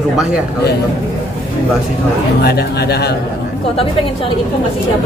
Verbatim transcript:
rumah ya kalau ya, ya. Enggak sih kalau nggak ada nggak ada hal. Kok tapi pengen cari info nggak sih siapa